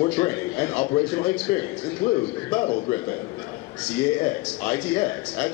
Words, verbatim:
For training and operational experience include Battle Griffin, C A X, I T X, and